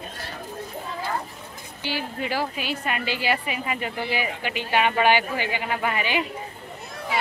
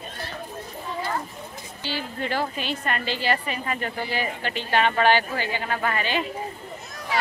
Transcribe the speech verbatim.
भिड़ो Sunday के सेन खान जो के कटी दाना बड़ा को हेज बाहर